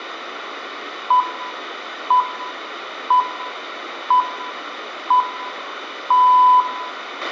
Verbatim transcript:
(no speech)